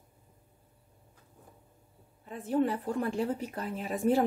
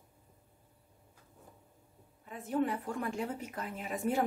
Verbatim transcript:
Разъемная форма для выпекания размером